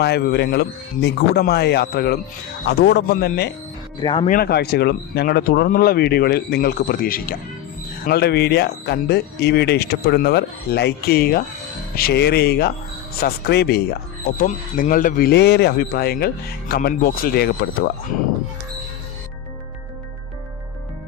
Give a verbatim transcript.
മായ വിവരങ്ങളും നിഗൂഢമായ യാത്രകളും അതോടൊപ്പം തന്നെ ഗ്രാമീണ കാഴ്ചകളും ഞങ്ങളുടെ തുടർന്നുള്ള വീഡിയോകളിൽ നിങ്ങൾക്ക് പ്രതീക്ഷിക്കാം. ഞങ്ങളുടെ വീഡിയോ കണ്ട് ഈ വീഡിയോ ഇഷ്ടപ്പെടുന്നവർ ലൈക്ക് ചെയ്യുക, ഷെയർ ചെയ്യുക, സബ്സ്ക്രൈബ് ചെയ്യുക. ഒപ്പം നിങ്ങളുടെ വിലയേറിയ അഭിപ്രായങ്ങൾ കമൻറ്റ് ബോക്സിൽ രേഖപ്പെടുത്തുക.